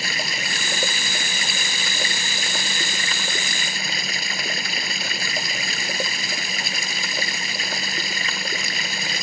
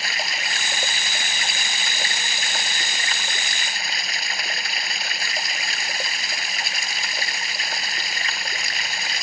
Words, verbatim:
(no speech)